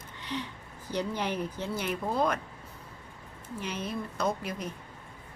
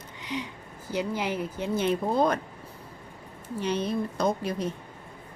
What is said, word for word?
เขียนใหญ่กับเขียนใหญ่โพดใหญ่มันตกอยู่พี่